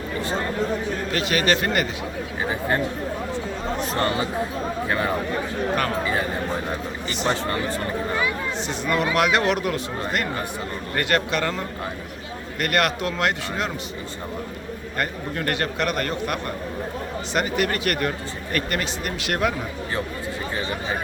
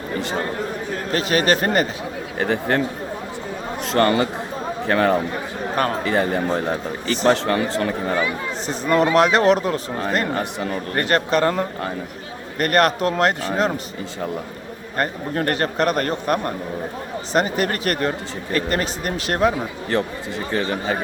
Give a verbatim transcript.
İnşallah. Peki hedefin nedir? Hedefim şu anlık kemer almak. Tamam. İlerleyen boylarda. İlk Siz, başkanlık sonra kemer almak. Siz normalde Ordulusunuz Aynen, değil mi? Arslan Ordulu. Recep Kara'nın veliahtı olmayı düşünüyor Aynen. musun? İnşallah. Yani bugün Recep Kara da yoktu ama. Seni tebrik ediyorum. Teşekkür ederim. Eklemek istediğin bir şey var mı? Yok. Teşekkür ederim. Herkese